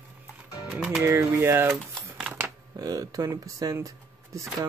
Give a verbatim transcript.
And here we have uh, twenty percent discount.